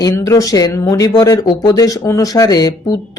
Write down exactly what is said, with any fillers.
ইন্দ্রসেন মুনিবরের উপদেশ অনুসারে পুত্র